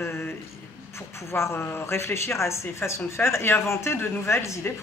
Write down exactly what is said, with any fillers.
pour pouvoir réfléchir à ces façons de faire et inventer de nouvelles idées.